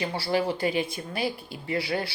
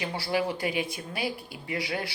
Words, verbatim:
Чи, можливо, ти рятівник і біжиш